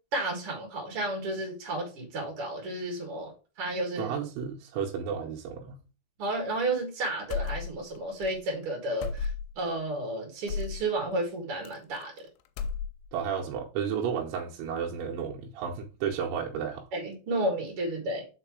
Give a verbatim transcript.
大厂好像就是超级糟糕，就是什么它又是它是合成豆还是什么？然后然后又是炸的还是什么什么，所以整个的呃其实吃完会负担蛮大的。对、啊，还有什么？就是我都晚上吃，然后又是那个糯米，好像对消化也不太好。对，糯米，对对对。